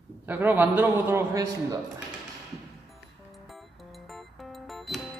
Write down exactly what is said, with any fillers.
자, 그럼 만들어 보도록 하겠습니다.